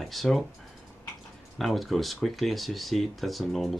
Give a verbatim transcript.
like so. Now it goes quickly, as you see. That's a normal